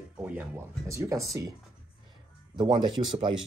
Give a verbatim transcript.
O E M one. As you can see, the one that you supply is